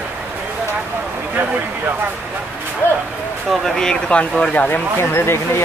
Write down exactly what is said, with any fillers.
तो अभी एक दुकान पर और जा रहे हैं हम कैमरे देखने।